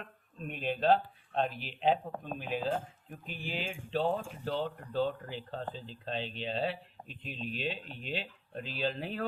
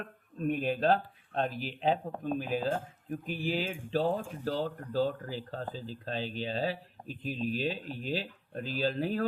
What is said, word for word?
मिलेगा और ये एफ मिलेगा, क्योंकि ये डॉट डॉट डॉट रेखा से दिखाया गया है, इसीलिए ये रियल नहीं हो